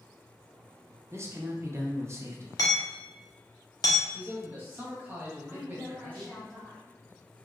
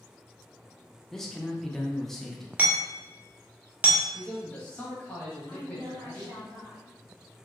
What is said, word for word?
This cannot be done with safety.